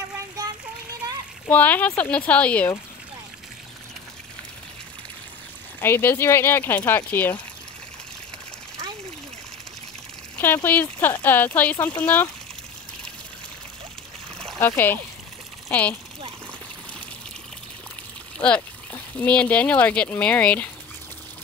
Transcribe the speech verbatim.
I run down pulling it up? Well, I have something to tell you. What? Are you busy right now, or can I talk to you? I'm busy. Can I please t uh, tell you something, though? Okay. Hey. What? Look, me and Daniel are getting married.